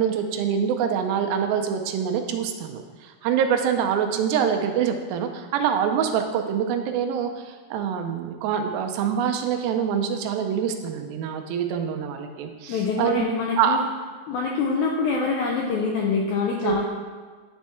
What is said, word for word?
నుంచి వచ్చాను, ఎందుకు అది అనా అనవలసి వచ్చిందనేది చూస్తాను. హండ్రెడ్ పర్సెంట్ ఆలోచించి వాళ్ళ దగ్గరికి వెళ్ళి చెప్తాను. అట్లా ఆల్మోస్ట్ వర్క్ అవుతుంది. ఎందుకంటే నేను కా సంభాషణకి అను మనుషులు చాలా విలువిస్తానండి నా జీవితంలో ఉన్న వాళ్ళకి. నిజంగానే మనకి మనకి ఉన్నప్పుడు ఎవరు కానీ తెలియదండి, కానీ చాలా